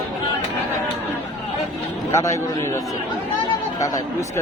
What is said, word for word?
কাটাই করে নিয়ে যাচ্ছে কাটাই